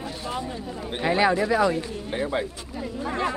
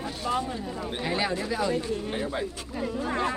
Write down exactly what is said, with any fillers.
ใครแล้วเดี๋ยวไปเอาอีก